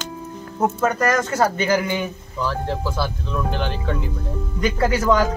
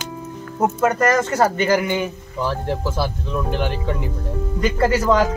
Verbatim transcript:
ऊपर तो है उसके शादी करनी। आज देखो शादी तो लौंडे लारी करनी पड़े। दिक्कत इस बात